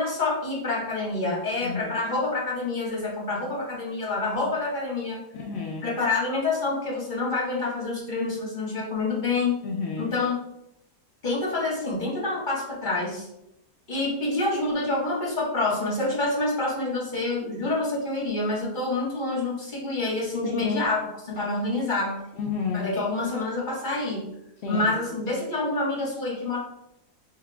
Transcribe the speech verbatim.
só ir pra academia, é preparar roupa pra academia, às vezes é comprar roupa pra academia, lavar roupa da academia, Uhum. preparar alimentação, porque você não vai aguentar fazer os treinos se você não estiver comendo bem. Uhum. Então, tenta fazer assim, tenta dar um passo pra trás e pedir ajuda de alguma pessoa próxima. Se eu estivesse mais próxima de você, eu juro a você que eu iria, mas eu tô muito longe, não consigo ir aí, assim, de imediato, posso tentar me organizar. Uhum. Mas daqui a algumas semanas eu passar aí. Sim. Mas, assim, vê se tem alguma amiga sua aí que mora